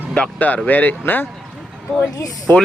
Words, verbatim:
Doctor, very ना police.